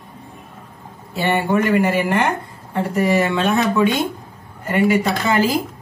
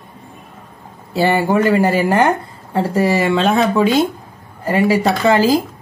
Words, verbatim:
gold winner எண்ணெய், அடுத்து மிளகாய் பொடி, ரெண்டு தக்காளி,